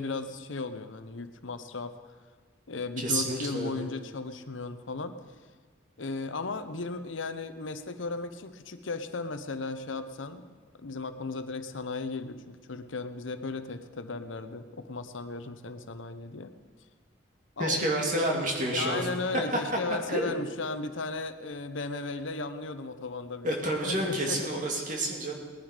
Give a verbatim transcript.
biraz şey oluyor hani yük, masraf, e, bir dört yıl boyunca çalışmıyorsun falan. E, ama bir yani meslek öğrenmek için küçük yaştan mesela şey yapsan bizim aklımıza direkt sanayi geliyor çünkü çocukken bize hep öyle tehdit ederlerdi. Okumazsan veririm seni sanayiye diye. Ama Keşke verselermiş diyor şu an. aynen öyle keşke verselermiş şu an bir tane e, B M W ile yanlıyordum otobanda büyük E tabii ihtimalle. canım, kesin orası kesin canım.